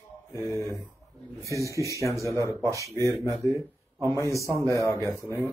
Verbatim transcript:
e, fiziki işgəncələr baş vermədi, amma insan ləyaqətini